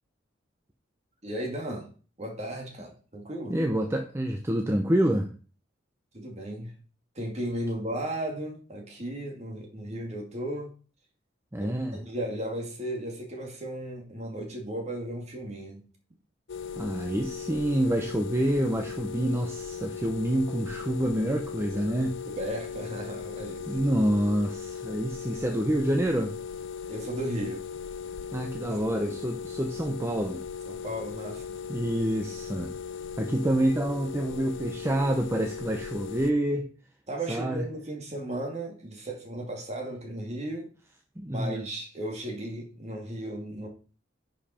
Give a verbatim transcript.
E aí, Dan? Boa tarde, cara. E Tranquilo? aí, boa tarde, tudo tranquilo? Tudo bem. Tempinho meio nublado aqui no, no Rio onde eu tô. Mas É, já, já vai ser, já sei que vai ser um- uma noite boa para ver um filminho. aí sim, vai chover, uma chuvinha, nossa, filminho com chuva, é a melhor coisa, né? Coberta. Mas Nossa, aí sim, você é do Rio de Janeiro? eu sou do Rio, Ah, que da hora, eu sou, sou de São Paulo. São Paulo, massa. Isso. Aqui também tá um tempo meio fechado, parece que vai chover, Tava sabe? chovendo no fim de semana, de se- semana passada aqui no Rio, Hum, mas eu cheguei no Rio